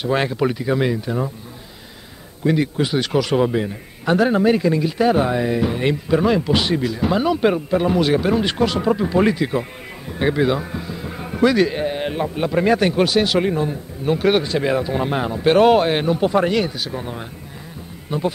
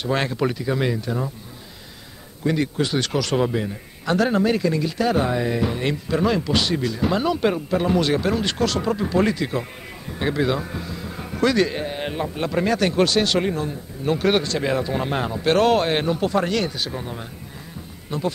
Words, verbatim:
se vuoi anche politicamente, no? Quindi questo discorso va bene. Andare in America e in Inghilterra è, è, per noi è impossibile, ma non per, per la musica, per un discorso proprio politico, hai capito? Quindi eh, la, la premiata in quel senso lì non, non credo che ci abbia dato una mano, però eh, non può fare niente secondo me. Non può